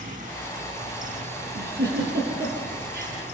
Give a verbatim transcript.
(no speech)